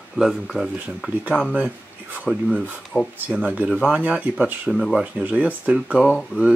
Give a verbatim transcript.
Lewym klawiszem klikamy i wchodzimy w opcję nagrywania i patrzymy właśnie, że jest tylko